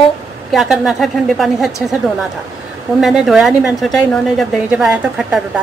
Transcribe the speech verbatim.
क्या करना था, ठंडे पानी से अच्छे से धोना था। वो मैंने धोया नहीं, मैंने सोचा इन्होंने जब दही जमाया तो खट्टा टूटा।